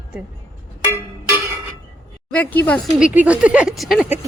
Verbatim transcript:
কি বাসন বিক্রি করতে যাচ্ছে নাকি?